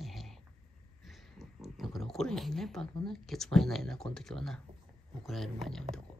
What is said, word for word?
だから怒れへんね、パートね。ケツパンやないな、この時はな。怒られる前にやめとこう。